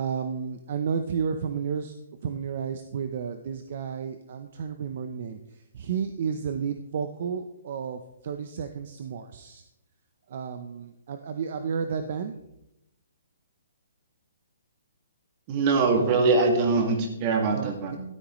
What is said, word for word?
Um, I don't know if you are familiarized with uh, this guy. I'm trying to remember the name. He is the lead vocal of thirty seconds to Mars. Um, have, have, you, have you heard that band? No, really, I don't hear about that one.